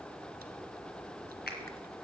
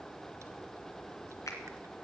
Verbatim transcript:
(no speech)